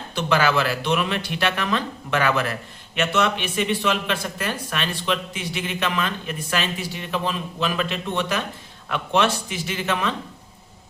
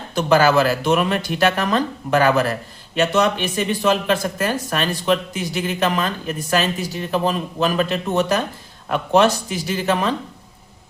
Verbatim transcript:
तो बराबर है, दोनों में थीटा का मान बराबर है। या तो आप ऐसे भी सॉल्व कर सकते हैं, साइन स्क्वायर तीस डिग्री का मान, यदि साइन तीस डिग्री का मान वन बटे टू होता है और कॉस तीस डिग्री का मान